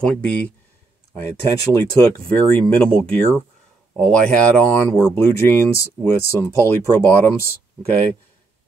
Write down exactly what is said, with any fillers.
Point B, I intentionally took very minimal gear. All I had on were blue jeans with some polypro bottoms, okay?